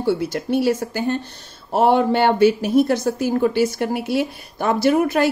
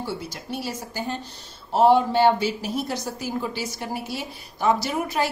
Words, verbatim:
कोई भी चटनी ले सकते हैं। और मैं अब वेट नहीं कर सकती इनको टेस्ट करने के लिए, तो आप जरूर ट्राई